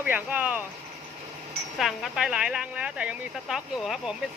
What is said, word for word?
เหวี่ยงก็สั่งกันไปหลายลังแล้วแต่ยังมีสต็อกอยู่ครับผมเป็น